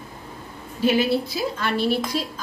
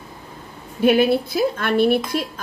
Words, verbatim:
ঢেলে নিচ্ছি আর নিয়ে নিচ্ছি